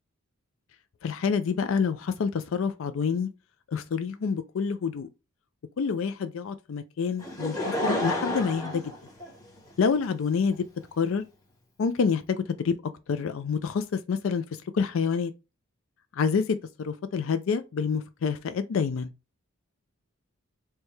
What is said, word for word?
في الحالة دي بقى لو حصل تصرُّف عدواني، افصليهم بكل هدوء، وكل واحد يقعد في مكان منفصل لحد ما يهدى جدًا. لو العدوانية دي بتتكرر، ممكن يحتاجوا تدريب أكتر أو متخصص مثلًا في سلوك الحيوانات. عزّزي التصرفات الهادية بالمكافآت دايمًا.